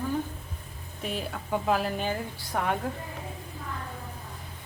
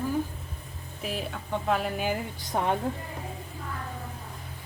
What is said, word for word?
ਹੁਣ ਤੇ ਆਪਾਂ ਪਾ ਲੈਂਦੇ ਆ ਇਹਦੇ ਵਿੱਚ ਸਾਗ।